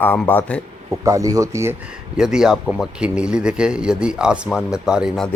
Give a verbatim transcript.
आम बात है, वो काली होती है। यदि आपको मक्खी नीली दिखे, यदि आसमान में तारे ना